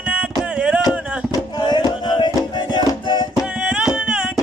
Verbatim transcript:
Caderona, caderona, ven y meneate. Caderona,